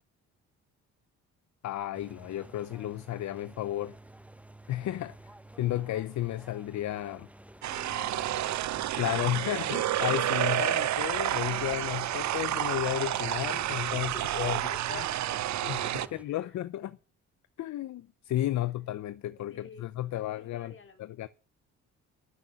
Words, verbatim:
Ay, no, yo creo que sí lo usaría a mi favor. Siendo que ahí sí me saldría, claro. Ahí sí, ¿saben qué? Le voy a dar unas fotos, una idea original, entonces puedo. Sí, no, totalmente, porque pues eso te va a garantizar ganar.